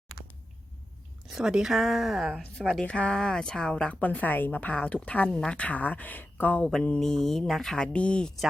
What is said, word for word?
สวัสดีค่ะสวัสดีค่ะชาวรักบอนไซมะพร้าวทุกท่านนะคะก็วันนี้นะคะดีจะ